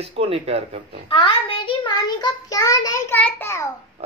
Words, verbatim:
किसको नहीं प्यार करता हूँ? आप मेरी मानी को प्यार नहीं करते हो।